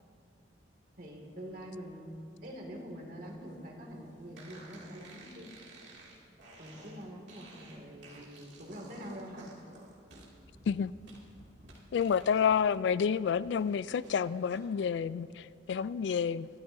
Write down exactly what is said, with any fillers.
Thì tương lai mình ý là nếu mà mình lo lắng thì mình phải có hành động gì để mình bớt lo lắng chứ. Còn cứ lo lắng một thì cũng đâu tới đâu đâu hả? Nhưng mà tao lo là mày đi bển xong mày có chồng bển về mày không về